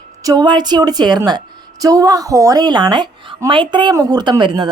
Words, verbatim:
ചൊവ്വാഴ്ചയോട് ചേർന്ന് ചൊവ്വ ഹോരയിലാണ് മൈത്രേയ മുഹൂർത്തം വരുന്നത്.